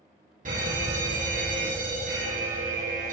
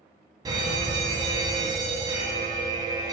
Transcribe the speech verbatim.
(no speech)